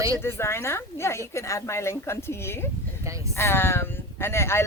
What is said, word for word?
The designer, yeah, you can add my link onto you. Thanks. Um, and I